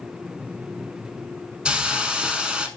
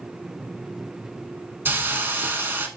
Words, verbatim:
(no speech)